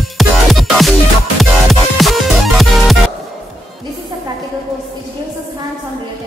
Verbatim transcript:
This is a practical course which gives us hands-on real-time